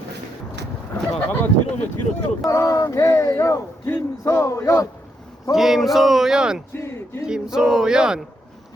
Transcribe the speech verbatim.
자, 잠깐 뒤로 오세요. 뒤로 뒤로. 사랑해요 김소연. 김소연. 김소연.